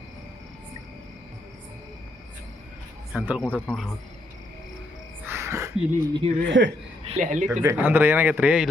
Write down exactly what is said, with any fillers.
ಸಂತಲ್ ಕುಂತತ್ ನೋಡ್ರಿ ಅಂದ್ರೆ ಏನಾಗೈತ್ರಿ